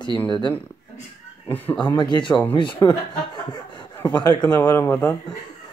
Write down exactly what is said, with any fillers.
atayım dedim. Ama geç olmuş. Farkına varamadan